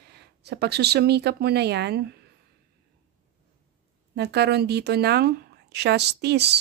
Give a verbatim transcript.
Sa pagsusumikap mo na yan, nagkaroon dito ng justice.